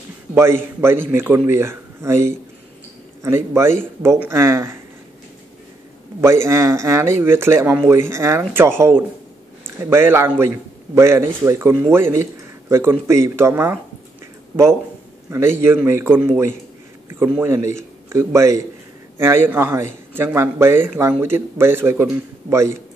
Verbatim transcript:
bay bay đi mấy con về hay anh ấy bay bóng a bay a a đấy việc lẹ mà mùi a nó cho hồn b làng mình b anh ấy vậy con muối anh ấy vậy con pì tóm máu bóng anh ấy dương mấy con mùi mấy con muối này đi cứ bày a dương ỏi chẳng bạn b làng muối tiết b vậy con bày